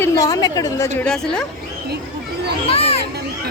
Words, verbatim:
మొహం ఎక్కడ ఉందో చూడు అసలు.